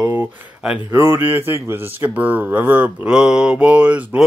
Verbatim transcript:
And who do you think was the skipper ever blow, boys, blow?